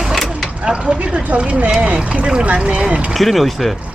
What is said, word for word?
아, 고기도 저기 있네. 기름이 많네. 기름이 어디 있어요?